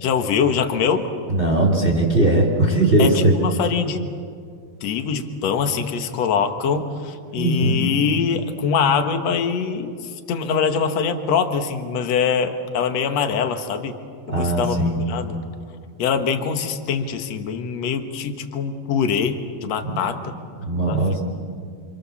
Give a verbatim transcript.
Já ouviu? Já comeu? Não, não sei nem o que é. O que que é É isso tipo aí? uma farinha de trigo, de pão, assim, que eles colocam e com água e vai. Tem, na verdade é uma farinha própria, assim, mas é. Ela é meio amarela, sabe? Depois você Ah, dá uma sim. procurada. E ela é bem consistente, assim, bem meio que tipo um purê de batata. Nossa.